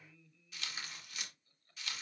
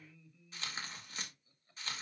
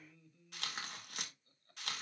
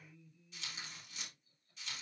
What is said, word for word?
(no speech)